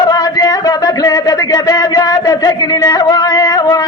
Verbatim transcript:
Roger, the Clayton, the Gabia, the taking in a way.